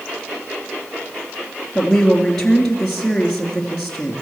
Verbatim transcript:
But we will return to the series of the history.